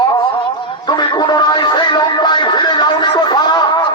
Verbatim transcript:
তুমি পুনরায় সেই লঙ্কায় ফিরে যাওনি কোথাও।